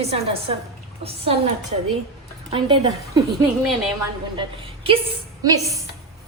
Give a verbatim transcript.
kiss అంటే అస్సలు అస్సలు నచ్చది అంటే దాన్ని నేనేమనుకుంటాను కిస్ మిస్